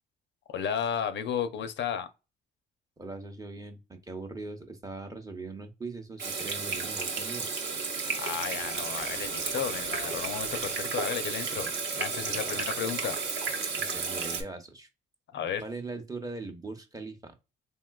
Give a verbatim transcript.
Hola, amigo, ¿cómo está? Hola, socio, bien. Aquí aburridos. Estaba resolviendo unos quizzes, o si quiere resolver un juego conmigo. Ah, ya no, hágale listo. Me agarró un momento perfecto, hágale, yo le entro. Lances esa primera pregunta. Entonces, mire, ahí le va, socio. A ¿Cuál ver, es la altura del Burj Khalifa?